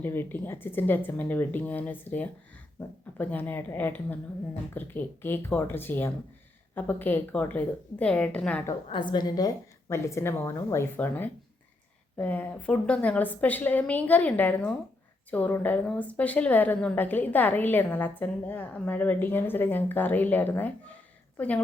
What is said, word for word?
എൻ്റെ വെഡ്ഡിങ് അച്ഛൻ്റെ അച്ഛമ്മേൻ്റെ വെഡ്ഡിങ് ആനിവേഴ്സറിയാണ്. അപ്പോൾ ഞാൻ ഏട്ടൻ ഏട്ടൻ പറഞ്ഞു നമുക്കൊരു കേക്ക് കേക്ക് ഓർഡർ ചെയ്യാമെന്ന്. അപ്പോൾ കേക്ക് ഓർഡർ ചെയ്തു. ഇത് ഏട്ടനാട്ടോ, ഹസ്ബൻഡിൻ്റെ വല്യച്ഛൻ്റെ മോനും വൈഫാണ്. ഫുഡൊന്നും ഞങ്ങൾ സ്പെഷ്യൽ മീൻകറി ഉണ്ടായിരുന്നു, ചോറുണ്ടായിരുന്നു, സ്പെഷ്യൽ വേറെ ഒന്നും ഉണ്ടാക്കിയില്ല. ഇത് അറിയില്ലായിരുന്നല്ലോ, അച്ഛൻ്റെ അമ്മയുടെ വെഡ്ഡിങ് ആനിവേഴ്സറി ഞങ്ങൾക്ക് അറിയില്ലായിരുന്നേ. അപ്പോൾ ഞങ്ങൾ